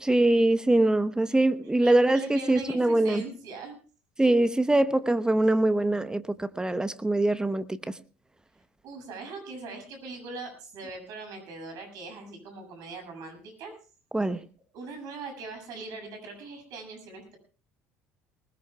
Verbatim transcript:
Sí, sí, no, pues sí, y la verdad es que sí es Pierden una esa buena. Sí, sí, esa época fue una muy buena época para las comedias románticas. Uh, ¿sabes aunque sabes qué película se ve prometedora que es así como comedia romántica? ¿Cuál? Una nueva que va a salir ahorita, creo que es este año, si no estoy.